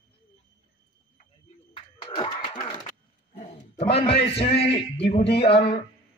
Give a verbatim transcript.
Teman bersih dibudian